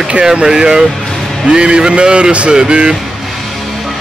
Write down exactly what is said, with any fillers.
camera, yo. You ain't even notice it, dude.